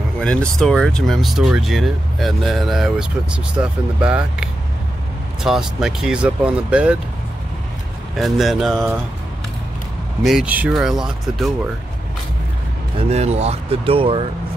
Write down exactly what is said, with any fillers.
Went into storage, M M storage unit, and then I was putting some stuff in the back, tossed my keys up on the bed, and then uh, made sure I locked the door, and then locked the door